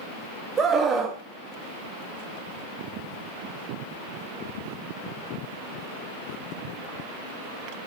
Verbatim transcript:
(no speech)